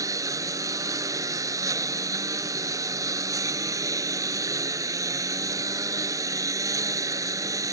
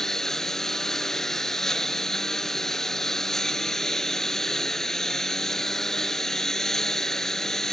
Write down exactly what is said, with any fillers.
(no speech)